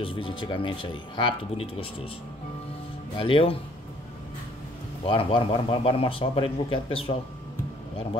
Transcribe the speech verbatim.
Os vídeos antigamente aí, rápido, bonito, gostoso. Valeu. Bora, bora, bora, bora, bora mostrar o aparelho bloqueado, pessoal. Bora, bora.